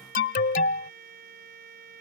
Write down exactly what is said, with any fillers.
(no speech)